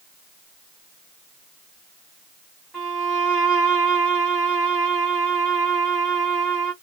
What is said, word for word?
(no speech)